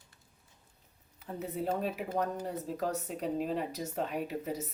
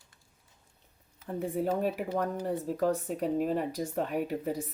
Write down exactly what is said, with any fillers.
And this elongated one is because you can even adjust the height if there is